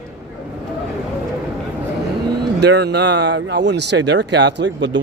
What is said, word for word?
They're not, I wouldn't say they're Catholic, but the